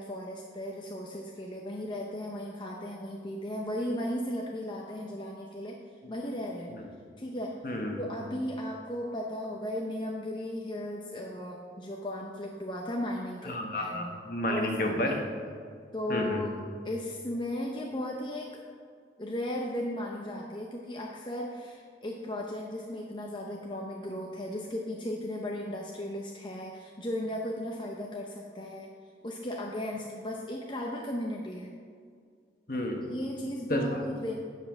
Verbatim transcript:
Forest पे resources के लिए, वहीं रहते हैं, वहीं खाते हैं, वहीं पीते हैं, वही वहीं से लकड़ी लाते हैं जलाने के लिए, वहीं रह रहे हैं, ठीक है। तो हम्म। अभी आपको पता होगा ये नीलगिरी हिल्स जो कॉन्फ्लिक्ट हुआ था माइनिंग के माइनिंग के पॉइजन पे, ऊपर। तो हम्म हम्म इसमें ये बहुत ही एक रेयर विन मानी जाती है, क्योंकि अक्सर एक प्रोजेक्ट जिसमें इतना ज़्यादा इकोनॉमिक ग्रोथ है, जिसके पीछे इतने बड़े इंडस्ट्रियलिस्ट हैं, जो इंडिया को इतना फ़ायदा कर सकता है, उसके अगेंस्ट बस एक ट्राइबल कम्युनिटी है, तो हम्म। ये चीज़ सच बहुत ही बात।